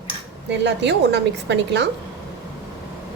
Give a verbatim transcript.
எல்லாத்தையும் ஒன்றா மிக்ஸ் பண்ணிக்கலாம்.